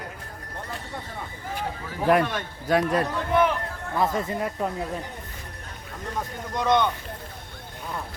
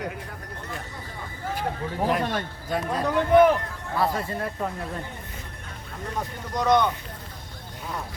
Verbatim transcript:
যান যান যান মাছ আছে না একটু আমি যান আমরা মাছ কিন্তু বড়